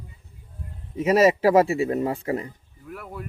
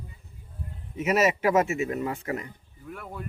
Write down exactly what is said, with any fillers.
এখানে একটা বাতি দিবেন মাঝখানে।